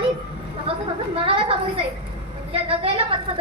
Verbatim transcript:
असं तसं म्हणायला सामोरी जाईल. तुझ्या नजरेला